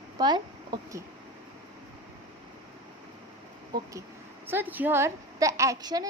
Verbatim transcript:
per okay okay. So here the action